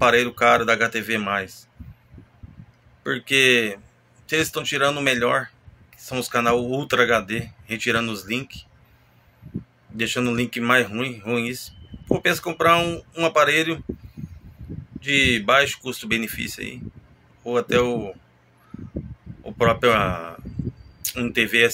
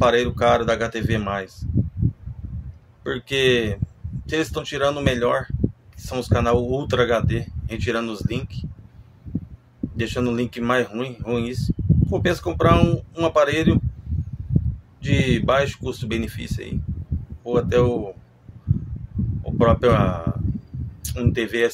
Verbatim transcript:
aparelho caro da H T V mais. Porque eles estão tirando o melhor, que são os canais Ultra H D, retirando os links, deixando o link mais ruim, ruins. Compensa comprar um, um aparelho de baixo custo-benefício aí, ou até o, o próprio a, um T V